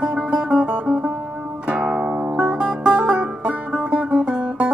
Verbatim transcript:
(no speech)